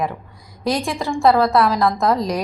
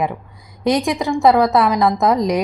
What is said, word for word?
ఈ చిత్రం తర్వాత ఆమెనంతా లేడీ